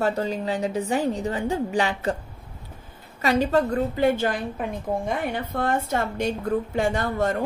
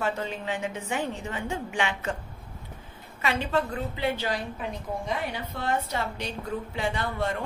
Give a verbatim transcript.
பார்த்தோம் இல்லைங்களா இந்த டிசைன். இது வந்து பிளாக். கண்டிப்பா குரூப்ல ஜாயின் பண்ணிக்கோங்க. ஏன்னா ஃபர்ஸ்ட் அப்டேட் குரூப்ல தான் வரும்.